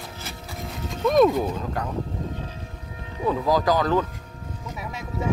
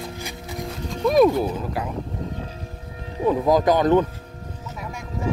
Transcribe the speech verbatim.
Ủa, nó cắn. Ủa, nó vo tròn luôn.